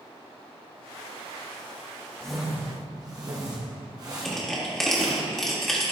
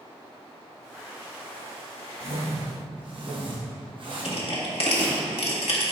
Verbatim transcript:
(no speech)